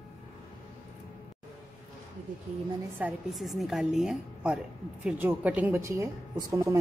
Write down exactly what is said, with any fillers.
ये देखिए, ये मैंने सारे पीसेस निकाल लिए हैं और फिर जो कटिंग बची है उसको मैं